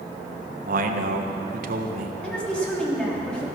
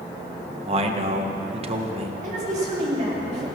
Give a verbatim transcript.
I know, he told me. He must be swimming there.